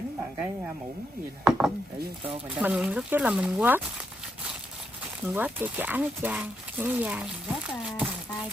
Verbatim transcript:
bằng cái muỗng gì nè để vô tô mình mình lúc trước là mình quết mình quết cho chả nó chai nó dai quết bằng tay